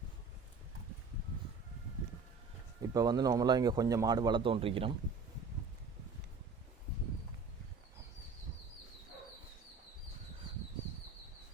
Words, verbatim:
இப்போ வந்து நார்மலாக இங்கே கொஞ்சம் மாடு வளர்த்தோன்றிருக்கிறோம்.